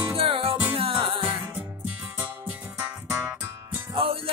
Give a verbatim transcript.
girl behind. Always